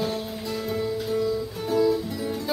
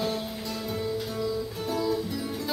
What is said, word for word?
(no speech)